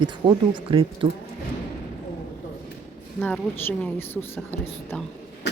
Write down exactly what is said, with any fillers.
від входу в крипту. Народження Ісуса Христа.